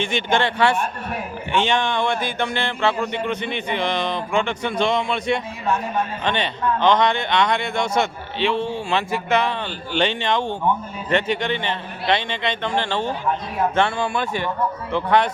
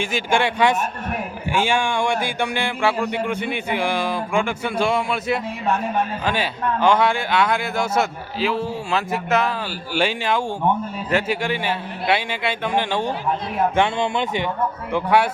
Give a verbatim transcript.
Visit કરે ખાસ અહીંયા આવવાથી તમને પ્રાકૃતિક કૃષિની પ્રોડક્શન જોવા મળશે અને આહારે આહારે જ ઔષધ એવું માનસિકતા લઈને આવવું જેથી કરીને કાંઈ ને કાંઈ તમને નવું જાણવા મળશે. તો ખાસ